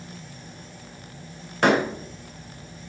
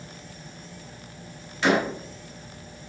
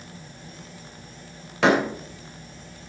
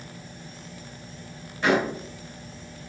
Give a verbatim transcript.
(no speech)